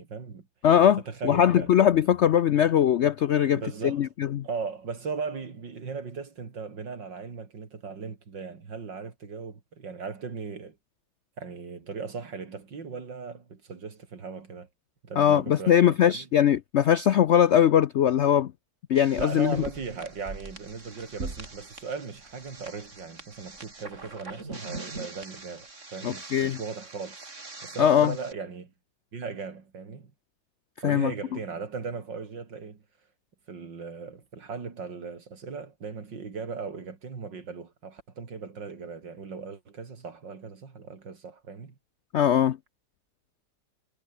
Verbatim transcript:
فاهم؟ اه اه، فتخيل وحد كده. كل واحد بيفكر بقى بدماغه واجابته غير اجابه التاني بالظبط. وكده. اه بس هو بقى بي بي هنا بيتست انت بناء على علمك اللي انت اتعلمته ده، يعني هل عارف تجاوب، يعني عارف تبني يعني طريقة صح للتفكير، ولا بتسجست في الهوا كده؟ ده اللي اه ممكن بس هي ما تراجعه، فيهاش فاهمني؟ يعني ما فيهاش صح وغلط قوي برضو، ولا هو يعني لا قصدي ان نوعا ما انت. فيها يعني بالنسبة كبيرة كده، بس بس السؤال مش حاجة انت قريتها، يعني مش مثلا مكتوب كذا كذا لما يحصل هيبقى ده الإجابة، فاهم؟ مش اوكي. مش واضح خالص. بس هي اه اه، مسألة لا يعني ليها إجابة، فاهمني؟ أو ليها فاهمك. إجابتين عادة، دايما في أي جي هتلاقي في ال- في الحل بتاع الأسئلة دايما في إجابة أو إجابتين هما بيقبلوها، أو حتى ممكن يقبل ثلاث إجابات، يعني يقول لو قال كذا صح، لو قال كذا صح، لو قال كذا صح، فاهمني؟ اه اه.